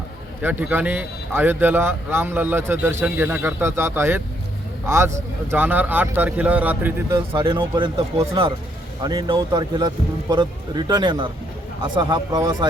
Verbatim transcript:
त्या ठिकाणी अयोध्येला रामलल्लाचं दर्शन घेण्याकरता जात आहेत। आज जाणार आठ तारखेला रात्री तिथं साडेनऊ पर्यंत पोहोचणार आणि नऊ तारखेला तिथून परत रिटर्न येणार असा हा प्रवास आहे।